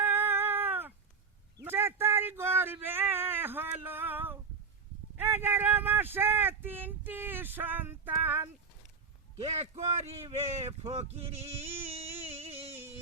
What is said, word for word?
সে তাই গর্বে হলো এগারো মাসে তিনটি সন্তান কে করিবে ফকিরি।